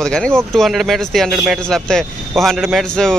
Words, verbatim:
కానీ ఒక two hundred metres three hundred metres లేకపోతే ఒక హండ్రెడ్ మీటర్స్